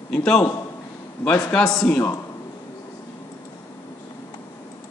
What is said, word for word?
Então, vai ficar assim, ó.